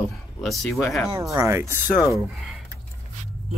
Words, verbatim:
Let's see what happens. All right, so